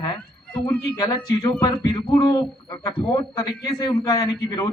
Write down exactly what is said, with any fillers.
है तो उनकी गलत चीजों पर बिल्कुल कठोर तरीके से उनका यानी कि विरोध